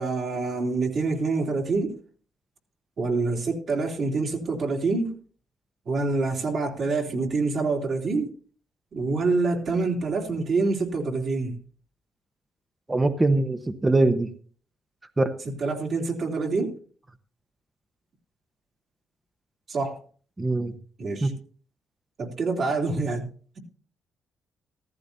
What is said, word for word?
ميتين اتنين وتلاتين ولا ستة آلاف ميتين ستة وتلاتين ولا سبعة آلاف ميتين سبعة وتلاتين ولا تمن آلاف ميتين ستة وتلاتين؟ وممكن ستة آلاف دي. لا. ستة آلاف ميتين ستة وتلاتين صح؟ مم. ماشي. طب كده تعادل يعني.